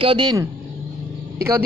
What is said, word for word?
Ikaw din. Ikaw din.